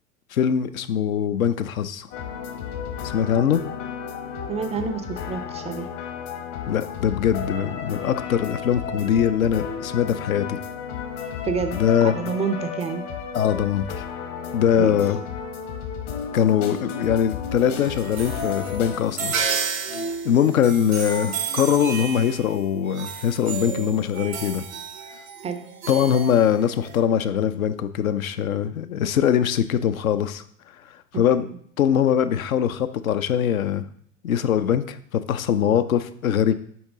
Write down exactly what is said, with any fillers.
فيلم اسمه بنك الحظ، سمعت عنه؟ سمعت عنه بس ما اتفرجتش عليه. لا ده بجد من من اكتر الافلام الكوميدية اللي انا سمعتها في حياتي. بجد ده على ضمانتك يعني. اه ضمنتي. ده ماشي. كانوا يعني ثلاثة شغالين في في بنك اصلا. المهم كان آه، قرروا ان هم هيسرقوا هيسرقوا البنك اللي هم شغالين فيه ده. حلو. طبعا هم ناس محترمة شغالين في بنك وكده، مش السرقة دي مش سكتهم خالص. فبقى طول ما هما بقى بيحاولوا يخططوا علشان ي- يسرقوا البنك، فبتحصل مواقف غريبة